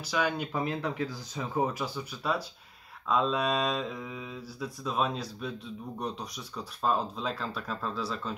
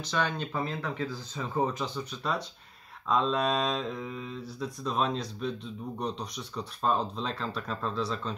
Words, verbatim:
Nie pamiętam, kiedy zacząłem Koło Czasu czytać, ale zdecydowanie zbyt długo to wszystko trwa, odwlekam tak naprawdę zakończenie.